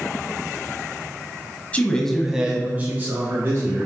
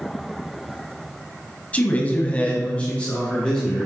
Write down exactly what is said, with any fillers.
She raised her head when she saw her visitor.